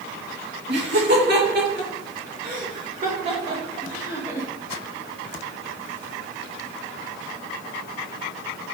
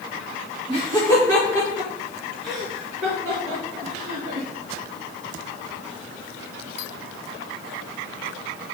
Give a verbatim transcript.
(no speech)